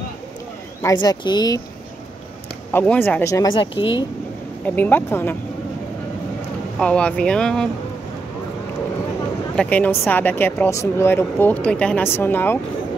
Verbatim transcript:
Mas aqui, algumas áreas, né? Mas aqui é bem bacana. Ó, o avião. Pra quem não sabe, aqui é próximo do aeroporto internacional